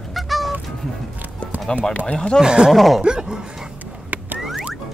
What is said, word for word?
아, 난 말 많이 하잖아.